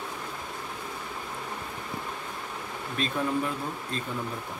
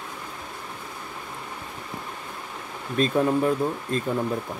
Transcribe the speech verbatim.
B का number दो, ई का नंबर पाँच।